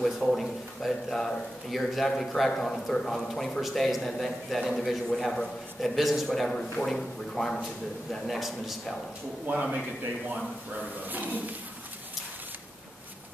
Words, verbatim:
withholding, but uh, you're exactly correct. On the third, on the twenty-first days, then that, that individual would have a, that business would have a reporting requirement to the, the next municipality. Why not make it day one for everybody?